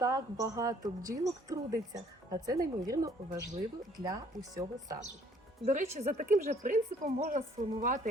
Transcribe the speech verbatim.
так багато бджілок трудиться, а це неймовірно важливо для усього саду. До речі, за таким же принципом можна сформувати